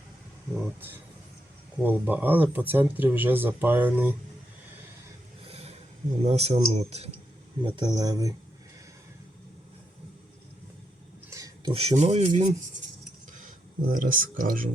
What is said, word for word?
От. Колба, але по центрі вже запаяний у нас анод металевий. Товщиною він, зараз скажу.